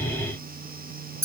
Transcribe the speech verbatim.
(no speech)